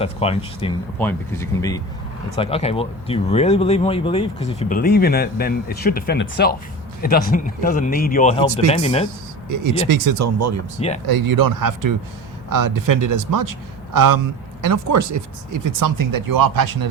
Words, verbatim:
That's quite an interesting point, because you can be, it's like, okay, well, do you really believe in what you believe? Because if you believe in it, then it should defend itself. It doesn't it doesn't need your help it speaks, defending it. It, it yeah. speaks its own volumes. Yeah, uh, you don't have to uh, defend it as much. Um, and of course, if if it's something that you are passionate